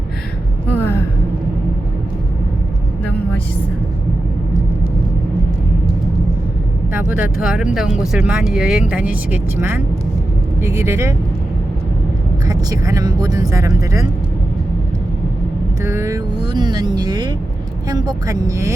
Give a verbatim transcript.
우와, 너무 멋있어. 나보다 더 아름다운 곳을 많이 여행 다니시겠지만 이 길을 같이 가는 모든 사람들은 늘 웃는 일, 행복한 일,